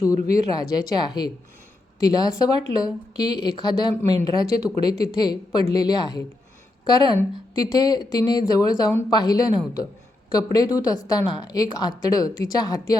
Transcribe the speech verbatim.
शूरवीर राजाचे आहेत. तिला असं वाटलं की एखाद्या मेंढराचे तुकडे तिथे पडलेले आहेत, कारण तिथे तिने जवळ जाऊन पाहिलं नव्हतं. कपडे धुत असताना एक आतडं तिच्या हाती